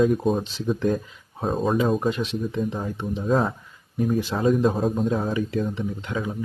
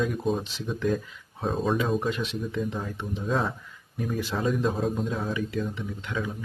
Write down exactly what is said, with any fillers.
ಸಿಗುತ್ತೆ, ಒಳ್ಳೆ ಅವಕಾಶ ಸಿಗುತ್ತೆ ಅಂತ ಆಯಿತು ಅಂದಾಗ ನಿಮಗೆ ಸಾಲದಿಂದ ಹೊರಗೆ ಬಂದರೆ ಆ ರೀತಿಯಾದಂಥ ನಿರ್ಧಾರಗಳನ್ನು